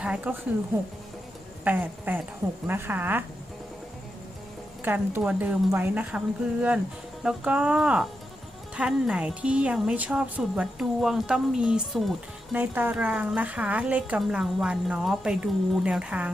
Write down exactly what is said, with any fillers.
ท้ายก็คือหกแปดแปดหกนะคะกันตัวเดิมไว้นะคะเพื่อนๆแล้วก็ท่านไหนที่ยังไม่ชอบสูตรวัดดวงต้องมีสูตรในตารางนะคะเลขกำลังวันเนาะไปดูแนวทาง